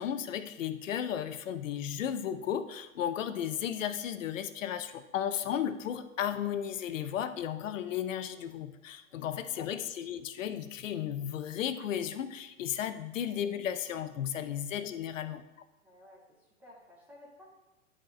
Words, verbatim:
C'est vrai que les chœurs, heu, ils font des jeux vocaux ou encore des exercices de respiration ensemble pour harmoniser les voix et encore l'énergie du groupe. Donc en fait, c'est vrai que ces rituels, ils créent une vraie cohésion et ça dès le début de la séance, donc ça les aide généralement. Mais ouais, c'est super ça, je savais pas.